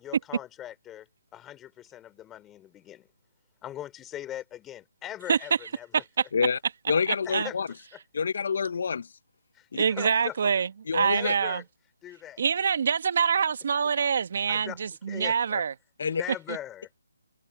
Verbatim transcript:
your contractor one hundred percent of the money in the beginning. I'm going to say that again. Ever, ever, never. Yeah. You only got to learn once. You only got to learn once. Exactly. You I know. Do that. Even it doesn't matter how small it is, man. Just never. And never.